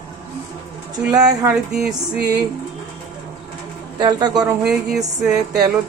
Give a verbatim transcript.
চুলায় হাঁড়ি দিয়েছি, তেলটা গরম হয়ে গিয়েছে, তেলও